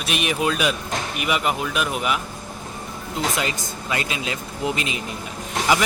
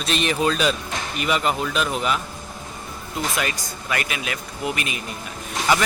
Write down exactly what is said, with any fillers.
मुझे ये होल्डर ईवा का होल्डर होगा two sides right and left वो भी नहीं नहीं था। अब